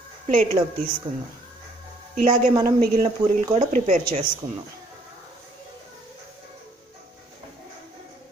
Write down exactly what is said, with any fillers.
ప్లేట్లోకి తీసుకుందాం. ఇలాగే మనం మిగిలిన పూరీలు కూడా ప్రిపేర్ చేసుకుందాం.